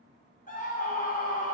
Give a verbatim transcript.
(no speech)